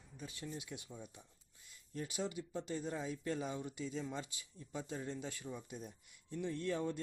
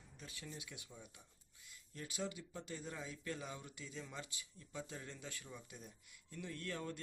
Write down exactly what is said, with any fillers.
ದರ್ಶನ್ ನ್ಯೂಸ್ಗೆ ಸ್ವಾಗತ. ಎರಡು ಸಾವಿರದ ಇಪ್ಪತ್ತೈದರ ಐ ಪಿ ಎಲ್ ಆವೃತ್ತಿ ಇದೇ ಮಾರ್ಚ್ ಇಪ್ಪತ್ತೆರಡರಿಂದ ಶುರುವಾಗ್ತಿದೆ. ಇನ್ನು ಈ ಅವಧಿ